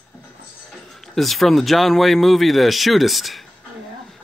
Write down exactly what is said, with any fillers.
This is from the John Wayne movie, The Shootist.